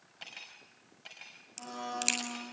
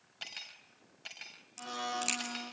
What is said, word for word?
(no speech)